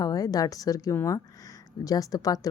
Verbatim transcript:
हवा आहे, दाटसर किंवा जास्त पातळ